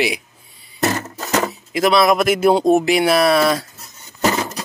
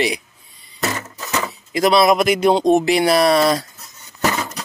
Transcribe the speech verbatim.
Ito mga kapatid yung ube na